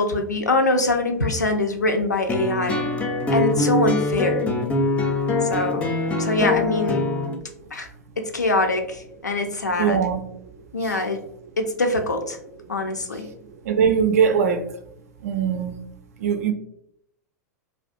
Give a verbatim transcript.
would be, oh no, seventy percent is written by A I, and it's so unfair. So, so yeah, I mean, it's chaotic and it's sad. Yeah. Yeah, it, it's difficult, honestly. And then you get like, mm, you you